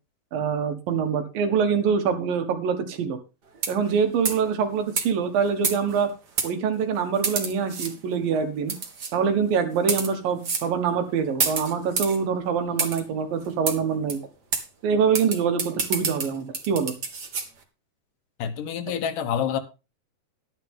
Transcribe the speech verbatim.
Phone number, এগুলো কিন্তু সবগুলো সবগুলোতে ছিল। এখন যেহেতু ওইগুলোতে সবগুলোতে ছিল, তাহলে যদি আমরা ওইখান থেকে নাম্বারগুলো নিয়ে আসি স্কুলে গিয়ে একদিন, তাহলে কিন্তু একবারেই আমরা সব সবার নাম্বার পেয়ে যাবো। কারণ আমার কাছেও ধরো সবার নাম্বার নাই, তোমার কাছেও সবার নাম্বার নাই, তো এইভাবে কিন্তু যোগাযোগ করতে সুবিধা হবে আমাদের, কি বলো? হ্যাঁ, তুমি কিন্তু এটা একটা ভালো কথা